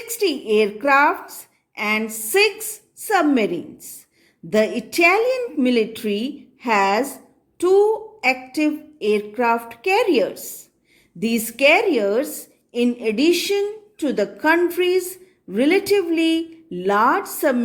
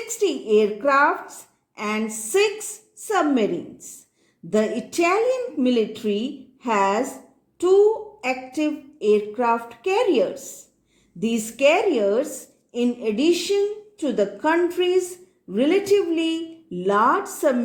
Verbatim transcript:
sixty aircrafts and six submarines. The Italian military has two active aircraft carriers. These carriers, in addition to the country's relatively large submarine